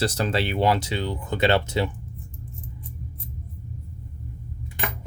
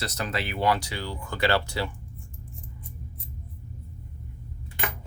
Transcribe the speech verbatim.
system that you want to hook it up to.